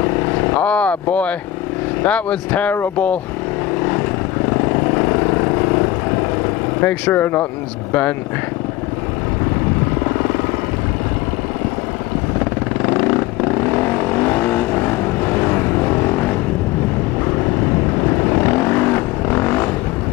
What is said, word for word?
Oh boy, that was terrible. Make sure nothing's bent.